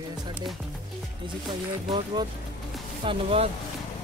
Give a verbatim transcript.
ਸਾਡੇ ਡੀਸੀ ਭਾਈ ਬਹੁਤ ਬਹੁਤ ਧੰਨਵਾਦ।